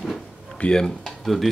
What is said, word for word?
P M. So this